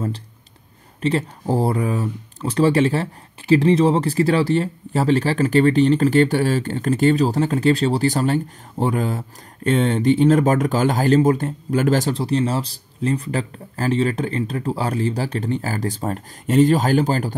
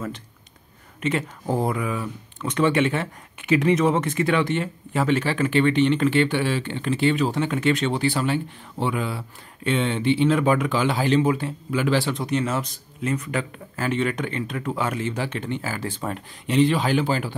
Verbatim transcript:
ठीक है। और उसके बाद क्या लिखा है कि किडनी जो है वो किसकी तरह होती है, यहाँ पे लिखा है कनकेविटी, यानी कनकेव कनकेव जो होता है ना, कनकेव शेप होती है सामलाइंग। और द इनर बॉर्डर कॉल्ड हाइलिम बोलते हैं। ब्लड वेसल्स होती हैं, nerves, lymph duct and ureter inter to are leave the kidney at this point, यानी जो हाइलिम पॉइंट होता है